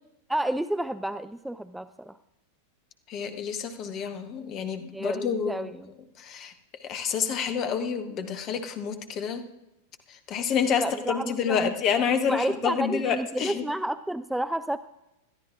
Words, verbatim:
اه اليسا بحبها، اليسا بحبها بصراحة. هي اليسا فظيعة يعني هي برضو. لذيذة قوي. احساسها حلو قوي وبتدخلك في مود كده، تحسي ان انت عايزه لا بصراحة ترتبطي بحبها. دلوقتي، انا عايزه اروح وعرفت ارتبط اغاني دلوقتي. اللي بيتقال اسمعها اكتر بصراحة بسبب